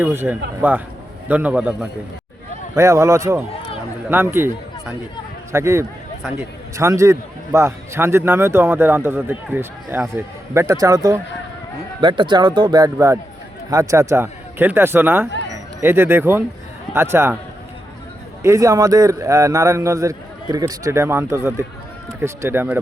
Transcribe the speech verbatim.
হোসেন, বাহ, ধন্যবাদ আপনাকে। ভাইয়া ভালো আছো? নাম কি? সঞ্জিত। সাকিব? সঞ্জিত। সঞ্জিত, বাহ, সঞ্জিত নামেও তো আমাদের আন্তর্জাতিক ক্রিকেট আছে। ব্যাটটা চাড়ো তো, ব্যাটটা চাড়ো তো, ব্যাট ব্যাট। আচ্ছা আচ্ছা, খেলতে আসছো না? এই যে দেখুন, আচ্ছা, এই যে আমাদের নারায়ণগঞ্জের ক্রিকেট স্টেডিয়াম, আন্তর্জাতিক ক্রিকেট স্টেডিয়াম, এটা